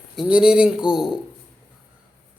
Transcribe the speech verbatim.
ఇంజనీరింగ్కు